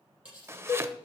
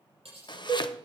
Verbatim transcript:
(no speech)